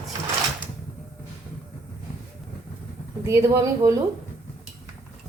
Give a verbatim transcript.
দিয়ে দেবো আমি হলুদ,